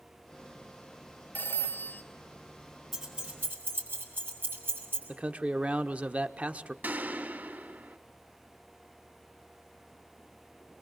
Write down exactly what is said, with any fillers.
The country around was of that pastoral.